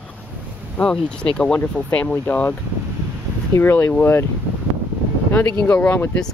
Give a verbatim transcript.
Oh, he'd just make a wonderful family dog. He really would. I don't think you can go wrong with this